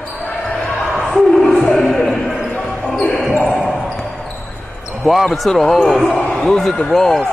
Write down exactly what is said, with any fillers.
Barber to the hole. Lose it to Rawls.